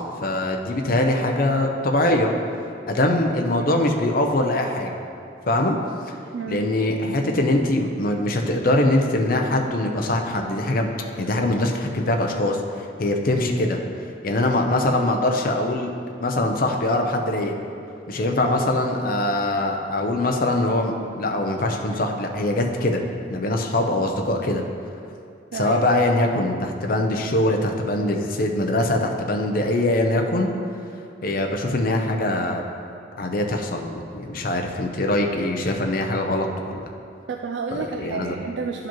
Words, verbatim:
فدي بيتهيألي حاجة طبيعية ادام الموضوع مش بيأفور لأي حاجة. فاهمة؟ مم. لان حته ان انت م- مش هتقدري ان انت تمنعي حد انه يبقى صاحب حد، دي حاجه يعني دي حاجه ما نقدرش نتحكم فيها كاشخاص، هي بتمشي كده. يعني انا ما- مثلا ما اقدرش اقول مثلا صاحبي اقرب حد ليا، مش هينفع مثلا آه، اقول مثلا ان هو لا هو ما ينفعش يكون صاحبي، لا هي جت كده، احنا بقينا اصحاب او اصدقاء كده. سواء تمام. بقى ايا يكن تحت بند الشغل، تحت بند السيد مدرسه، تحت بند ايا يكن، هي بشوف ان هي حاجه عاديه تحصل. يعني مش عارف انت رايك ايه، شايفه ان هي حاجه غلط ولا طب هقول لك ولا على ايه؟ انا حاجة، انت مش